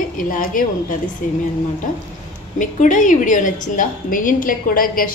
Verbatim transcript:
ఇలాగే ఉంటుంది సేమియా అన్నమాట. మీకు కూడా ఈ వీడియో నచ్చిందా? మీ ఇంట్లో కూడా